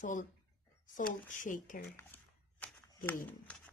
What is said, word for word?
salt, salt shaker game.